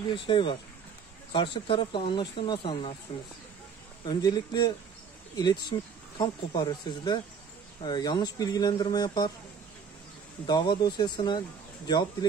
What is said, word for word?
Bir şey var. Karşı tarafla anlaştığı nasıl anlarsınız? Öncelikle iletişimi tam koparır sizle. Ee, yanlış bilgilendirme yapar. Dava dosyasına cevap dile